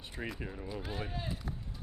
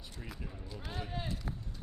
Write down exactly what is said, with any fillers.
street here in Woodley.